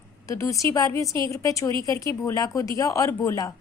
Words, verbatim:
तो दूसरी बार भी उसने एक रुपये चोरी करके भोला को दिया और बोला,